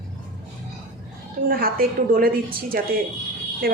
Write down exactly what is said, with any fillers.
হাতে একটু ডলে দিচ্ছি যাতে